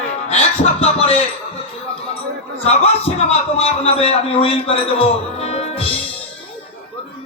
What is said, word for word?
এক সপ্তাহ পরে জগৎ সিনেমা তোমার নামে আমি উইল করে দেবো।